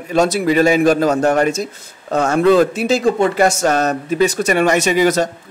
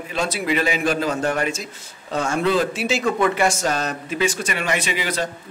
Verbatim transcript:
Launching भिडियोलाई end गर्नुभन्दा अगाडि चाहिँ हाम्रो तीनटैको पोडकास्ट दिपेशको च्यानलमा आइसकेको छ।